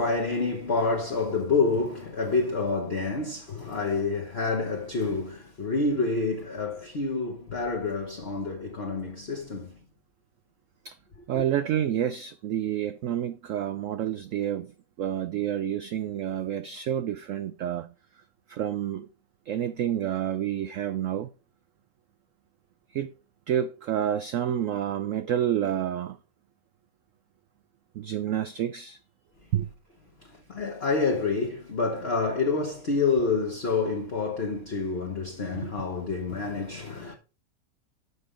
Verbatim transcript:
find any parts of the book a bit uh, dense. I had to reread a few paragraphs on the economic system. A little, yes. The economic uh, models they have uh, they are using uh, were so different uh, from anything uh, we have now. It took uh, some uh, metal uh, gymnastics. I, I agree, but uh, it was still so important to understand how they manage